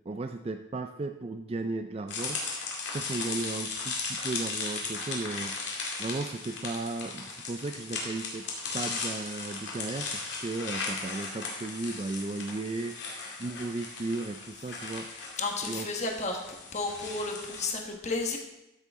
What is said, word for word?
En vrai, c'était pas fait pour gagner de l'argent. Peut-être qu'on gagnait un tout petit peu d'argent avec ça, mais vraiment, c'était pas. C'est pour ça que je la qualifiais pas de, de carrière, parce que euh, ça permet pas de payer bah, le loyer, une nourriture et tout ça, tu vois. Non, tu le faisais par, pour, pour le pour simple plaisir.